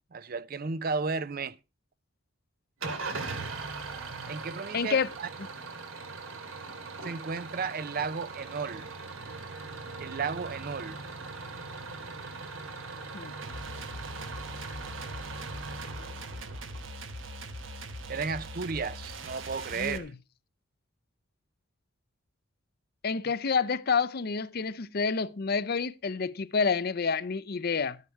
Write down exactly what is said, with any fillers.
La ciudad que nunca duerme. ¿En qué provincia ¿En qué? se encuentra el lago Enol? El lago Enol. Era en Asturias, no lo puedo creer. ¿En qué ciudad de Estados Unidos tiene su sede los Mavericks, el de equipo de la N B A? Ni idea.